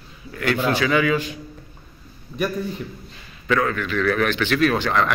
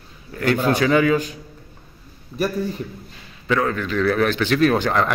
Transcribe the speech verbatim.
¿Hay funcionarios? Ya te dije. Pero específico, o sea,